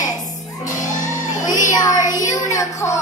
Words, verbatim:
We are unicorns.